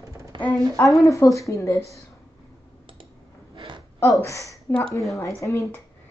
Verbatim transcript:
And I'm going to full screen this. Oh, not minimize. I mean